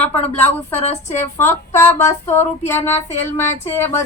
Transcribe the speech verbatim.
પણ બ્લાઉઝ સરસ છે, ફક્ત બસો રૂપિયાના સેલમાં છે।